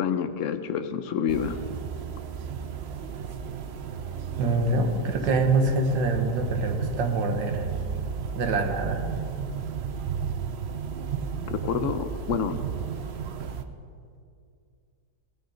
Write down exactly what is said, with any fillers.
que ha hecho eso en su vida. No, creo que hay más gente en el mundo que le gusta morder de la nada. Recuerdo, bueno,